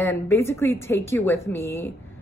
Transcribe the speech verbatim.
and basically take you with me